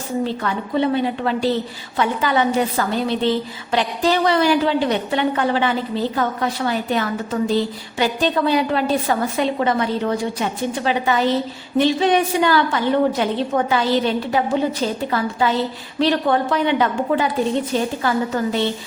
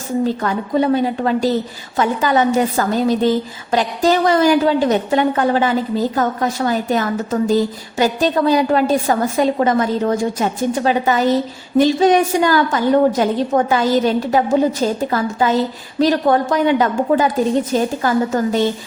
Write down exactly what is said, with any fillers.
మీకు అనుకూలమైనటువంటి ఫలితాలు అందే సమయం ఇది. ప్రత్యేకమైనటువంటి వ్యక్తులను కలవడానికి మీకు అవకాశం అయితే అందుతుంది. ప్రత్యేకమైనటువంటి సమస్యలు కూడా మరి ఈరోజు చర్చించబడతాయి. నిలిపివేసిన పనులు జరిగిపోతాయి. రెంటి డబ్బులు చేతికి అందుతాయి. మీరు కోల్పోయిన డబ్బు కూడా తిరిగి చేతికి అందుతుంది.